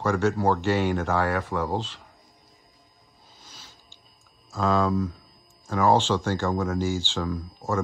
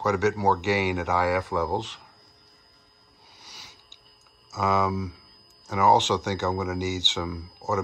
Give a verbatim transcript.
quite a bit more gain at I F levels. Um, and I also think I'm going to need some automation.